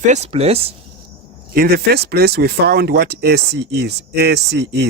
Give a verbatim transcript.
First place, in the first place, we found what A C is. A C is